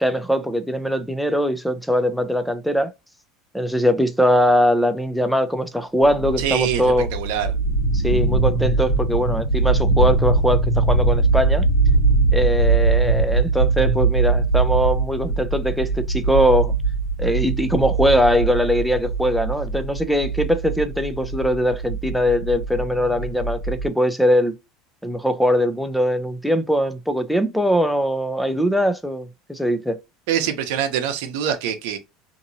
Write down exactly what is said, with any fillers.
cae mejor porque tiene menos dinero y son chavales más de la cantera. No sé si has visto a Lamine Yamal cómo está jugando, que sí, estamos todos espectacular. Sí, muy contentos porque, bueno, encima es un jugador que va a jugar, que está jugando con España. Eh, entonces, pues mira, estamos muy contentos de que este chico eh, y, y cómo juega y con la alegría que juega, ¿no? Entonces, no sé qué, qué percepción tenéis vosotros desde Argentina del, del fenómeno Lamine Yamal. ¿Crees que puede ser el, el mejor jugador del mundo en un tiempo, en poco tiempo? ¿O hay dudas? ¿O qué se dice? Es impresionante, ¿no? Sin duda que, que